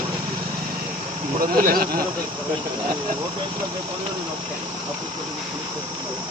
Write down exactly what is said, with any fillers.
ఇప్పుడు